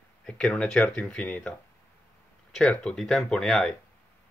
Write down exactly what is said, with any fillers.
e che non è certo infinita. Certo, di tempo ne hai.